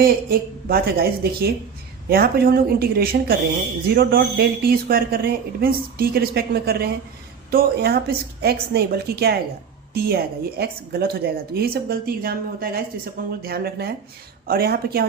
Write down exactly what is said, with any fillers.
एक बात है गाइस, देखिए यहाँ पे जो हम लोग इंटीग्रेशन कर रहे हैं zero dot del T square कर रहे हैं, इट मीन्स टी के रिस्पेक्ट में कर रहे हैं, तो यहाँ पे एक्स नहीं बल्कि क्या आएगा, टी आएगा, ये एक्स गलत हो जाएगा। तो यही सब गलती एग्जाम में होता है गाइस, तो इस सबको हमको ध्यान रखना है। और यहाँ पे क्या